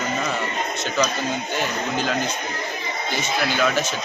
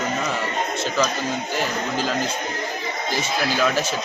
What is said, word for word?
shirt పట్టుకొని వెళ్తే గుండీలన్నీ లేచి ఇట్లా నిలబడ్డా షర్ట్